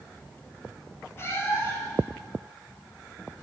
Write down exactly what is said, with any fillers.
(no speech)